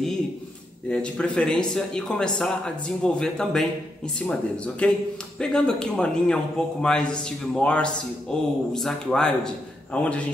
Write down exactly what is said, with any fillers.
e de preferência e começar a desenvolver também em cima deles, ok? Pegando aqui uma linha um pouco mais Steve Morse ou Zakk Wylde, onde a gente